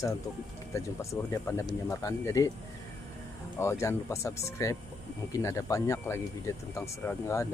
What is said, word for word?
Untuk kita jumpa seluruh dia pandai menyamakan. Jadi oh, jangan lupa subscribe, mungkin ada banyak lagi video tentang serangga.